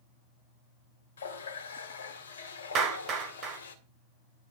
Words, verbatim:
(no speech)